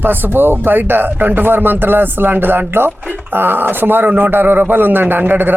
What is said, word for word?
పసుపు బయట twenty four mantras లాంటి దాంట్లో సుమారు నూట అరవై రూపాయలు ఉందండి హండ్రెడ్ గ్రామ్